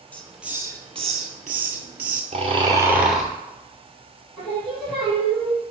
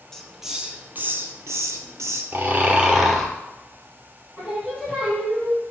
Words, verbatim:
(no speech)